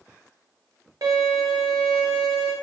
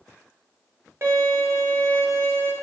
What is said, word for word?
(no speech)